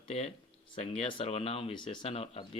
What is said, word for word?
ते संज्ञा, सर्वनाम, विशेषण और अव्यय